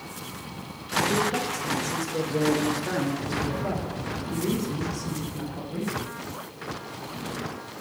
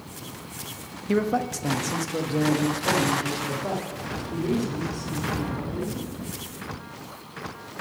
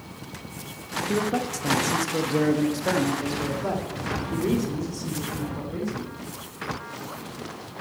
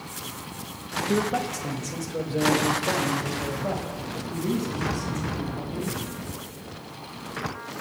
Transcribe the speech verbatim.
To reflect senses to observe and experiment as to reflect, to reason seems to be